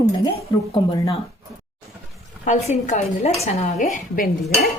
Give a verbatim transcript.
ನುಣ್ಣಗೆ ರುಬ್ಕೊಂಬರೋಣ. ಹಲಸಿನಕಾಯಿನೆಲ್ಲ ಚೆನ್ನಾಗಿ ಬೆಂದಿದೆ.